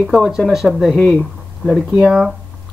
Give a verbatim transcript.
एकवचन शब्द है लड़कियां,